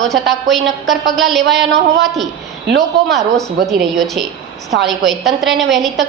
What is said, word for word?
છતાં કોઈ નક્કર પગલાં લેવાયા ન હોવાથી લોકોમાં રોષ વધી રહ્યો છે। સ્થાનિકોએ તંત્રને વહેલી તકે